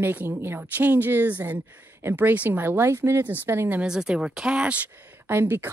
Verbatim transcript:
making, you know, changes and embracing my life minutes and spending them as if they were cash. I'm becoming